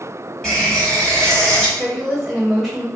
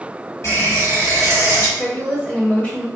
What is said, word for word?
Tremulous and emotion